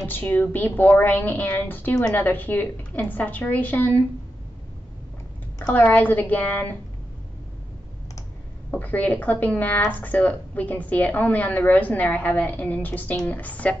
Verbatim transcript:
to be boring and do another hue and saturation. Colorize it again. We'll create a clipping mask so that we can see it only on the rose, and there I have an interesting separate